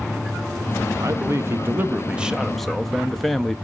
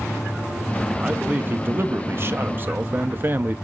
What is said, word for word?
I believe he deliberately shot himself, and the family